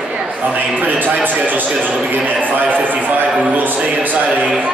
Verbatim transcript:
On the printed time schedule scheduled to begin at five fifty-five, we will stay inside a